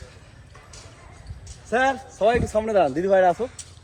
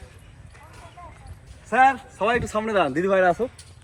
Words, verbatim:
Sir সবাই একটু সামনে দাঁড়ান, দিদি ভাইরা আসো।